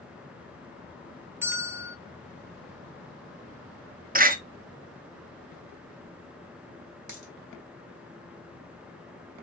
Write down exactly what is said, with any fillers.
(no speech)